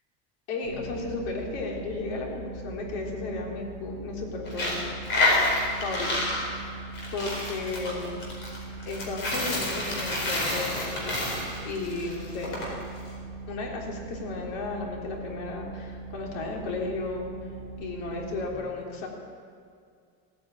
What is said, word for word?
Ey, o sea, si supieras que yo llegué a la conclusión de que ese sería mi, pu- mi superpoder favorito, porque mm, estaba pensando como en el teletransporte y de, una de las cosas que se me venga a la mente la primera, cuando estaba en el colegio y no había estudiado para un examen,